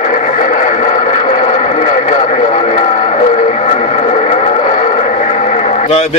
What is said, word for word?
Uh,